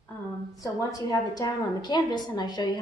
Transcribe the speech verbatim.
Um, so once you have it down on the canvas and I show you